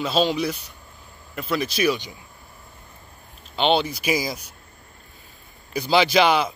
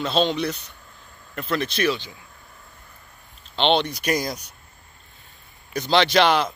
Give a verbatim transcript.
the homeless and from the children. All these cans. It's my job